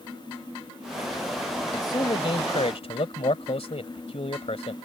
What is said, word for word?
Soon will gain courage to look more closely at the peculiar person